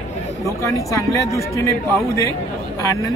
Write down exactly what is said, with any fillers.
लोकांनी चांगल्या दृष्टीने पाहू दे. आनंद